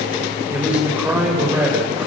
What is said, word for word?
It is the cry of the rabbit.